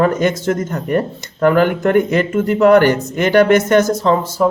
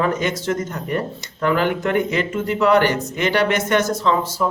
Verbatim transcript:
x যদি থাকে তা আমরা লিখতে পারি a to the power x, এটা বেসে আছে